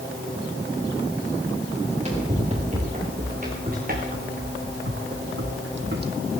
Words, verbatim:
(no speech)